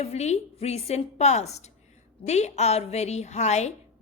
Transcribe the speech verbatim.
relatively recent past. They are very high